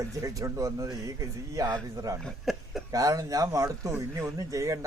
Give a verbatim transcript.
പരിചയിച്ചുകൊണ്ട് വന്നത് ഈ ഈ ഓഫീസറാണ്. കാരണം ഞാൻ മടുത്തു, ഇനി ഒന്നും ചെയ്യണ്ട,